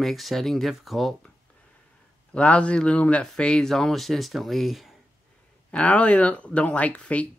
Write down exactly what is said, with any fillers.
makes setting difficult. Lousy loom that fades almost instantly. And I really don't, don't like fake